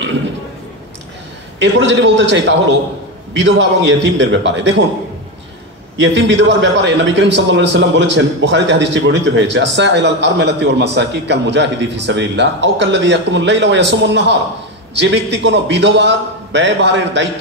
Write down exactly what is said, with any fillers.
এরপরে যেটি বলতে চাই তা হলো বিধবা এবং ইয়েতিমদের ব্যাপারে। দেখুন, ইয়েতিম বিধবার ব্যাপারে নবী করিম সাল্লাল্লাহু আলাইহি ওয়াসাল্লাম বলেছেন, বুখারীতে হাদিসটি বর্ণিত হয়েছে, আস-সাইলাল আরমালাতি ওয়াল মাসাকি কাল মুজাহিদি ফি সাবিলিল্লাহ আও কাল্লাযী ইয়াকুমুল লাইলা ওয়া ইয়াসুমুন নাহার। যে ব্যক্তি কোনো বিধবার ব্যয়ভারের দায়িত্ব